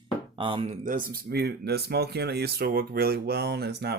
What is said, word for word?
Um, the, the smoke unit used to work really well and is not